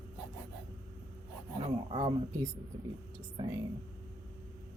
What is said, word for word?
I don't want all my pieces to be the same.